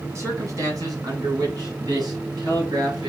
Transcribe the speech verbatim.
circumstances under which this telegraphic